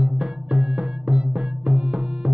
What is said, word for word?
(no speech)